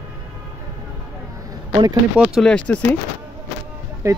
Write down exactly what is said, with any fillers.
অনেকখানি পথ চলে আসতেছি।